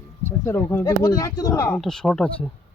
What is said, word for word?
একটা শট আছে।